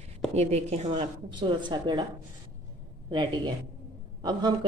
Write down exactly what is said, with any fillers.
ये देखें हमारा खूबसूरत सा पेड़ा रेडी है। अब हम